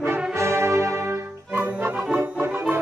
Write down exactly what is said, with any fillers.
(no speech)